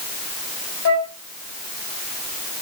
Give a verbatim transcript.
(no speech)